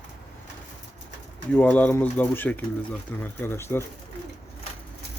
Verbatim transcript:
Yuvalarımız da bu şekilde zaten arkadaşlar.